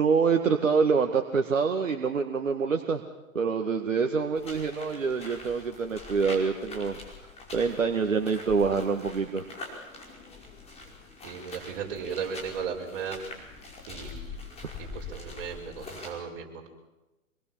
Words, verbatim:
No he tratado de levantar pesado y no me, no me molesta, pero desde ese momento dije, no, ya, ya tengo que tener cuidado, ya tengo treinta años, ya necesito bajarla un poquito. Y mira, fíjate que yo también tengo la misma edad y, y pues también me, me aconsejaron lo mismo.